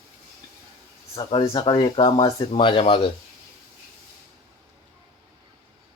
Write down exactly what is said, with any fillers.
सकाळी सकाळी हे काम असतात माझ्या मागं.